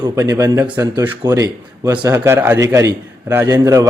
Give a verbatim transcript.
उपनिबंधक संतोष कोरे व सहकार अधिकारी राजेंद्र